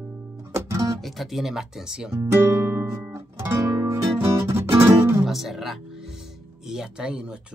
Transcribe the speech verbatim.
Esta tiene más tensión. Va a cerrar. Y ya está ahí nuestro